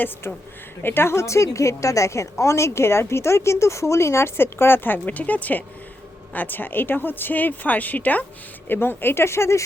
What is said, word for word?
Stone, এটা হচ্ছে ঘেরটা দেখেন অনেক ঘের, আর ভিতরে কিন্তু ফুল ইনার সেট করা থাকবে, ঠিক আছে। আচ্ছা, এটা হচ্ছে ফার্সিটা এবং এটার সাথে